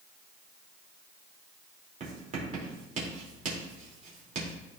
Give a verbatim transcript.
(no speech)